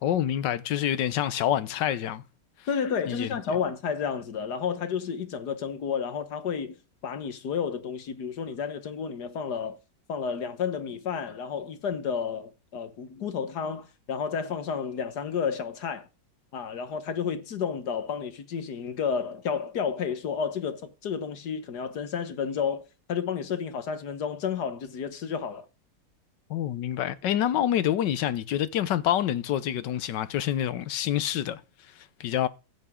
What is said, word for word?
哦，明白，就是有点像小碗菜这样，对对对，理就是解理解。像小碗菜这样子的，然后它就是一整个蒸锅，然后它会把你所有的东西，比如说你在那个蒸锅里面放了放了两份的米饭，然后一份的呃骨骨头汤，然后再放上两三个小菜啊，然后它就会自动的帮你去进行一个调调配，说哦这个这个东西可能要蒸三十分钟，它就帮你设定好三十分钟，蒸好你就直接吃就好了。哦，明白。哎，那冒昧的问一下，你觉得电饭煲能做这个东西吗？就是那种新式的，比较。